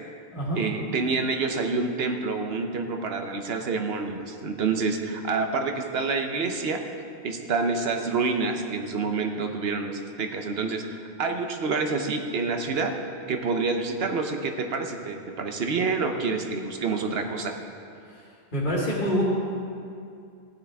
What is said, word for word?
Eh, tenían ellos ahí un templo, un templo para realizar ceremonias. Entonces, aparte que está la iglesia, están esas ruinas que en su momento tuvieron los aztecas. Entonces, hay muchos lugares así en la ciudad que podrías visitar. No sé qué te parece, ¿te, te parece bien o quieres que busquemos otra cosa? Me parece muy,